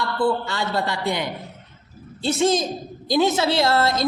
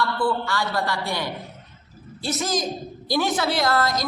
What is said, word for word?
आपको आज बताते हैं। इसी इन्हीं सभी